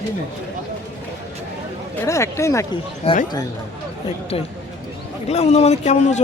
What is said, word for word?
এটা একটাই নাকি? একটাই ভাই, একটাই। এগুলো মানে কেমন ওজন?